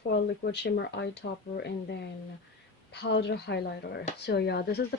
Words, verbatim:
for liquid shimmer eye topper and then powder highlighter. So yeah, this is the